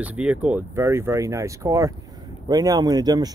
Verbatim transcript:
This vehicle, a very, very nice car. Right now I'm going to demonstrate